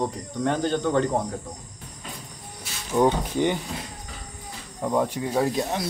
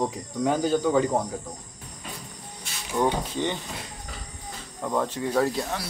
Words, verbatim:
Okay तो मैं अंदर जाता हूँ, गाड़ी को ऑन करता हूँ। ओके अब आ चुकी है गाड़ी के अंदर।